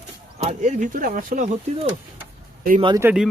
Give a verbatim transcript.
আর এর ভিতরে আরশোলা ভর্তি তো। এই মাদিটা ডিম